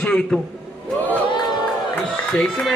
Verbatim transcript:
jeito. Ixi, é isso mesmo.